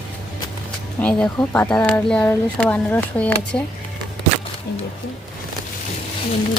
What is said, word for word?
এই দেখো পাতার আড়ালে আড়ালে সব আনারস হয়ে আছে। এই দেখো বন্ধুরা।